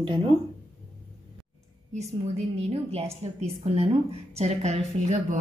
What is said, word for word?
ఉంటాను. ఈ స్మూదీని నేను గ్లాస్లోకి తీసుకున్నాను. చాలా కలర్ఫుల్గా బాగుంది.